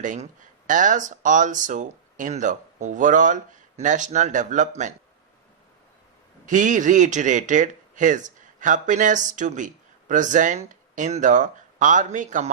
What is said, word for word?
as also in the overall national development. He reiterated his happiness to be present in the Army Command